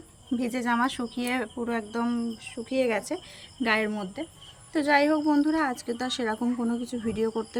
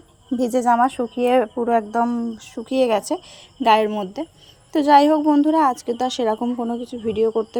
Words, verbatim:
ভিজে জামা শুকিয়ে পুরো একদম শুকিয়ে গেছে গায়ের মধ্যে। তো যাই হোক বন্ধুরা, আজকে তো আর সেরকম কোনো কিছু ভিডিও করতে